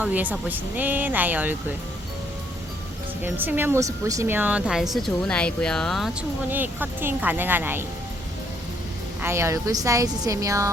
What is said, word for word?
위에서 보시는 아이 얼굴. 지금 측면 모습 보시면 단수 좋은 아이고요. 충분히 커팅 가능한 아이. 아이 얼굴 사이즈 재면